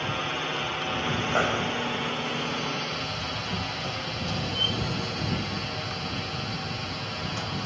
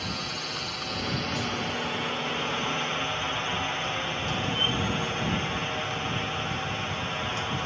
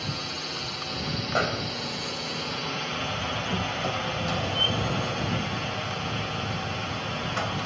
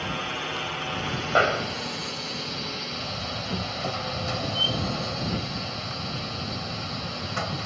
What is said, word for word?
(no speech)